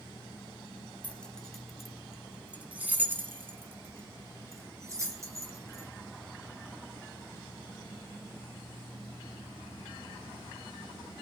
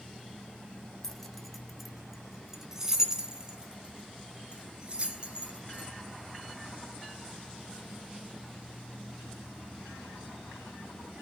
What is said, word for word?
(no speech)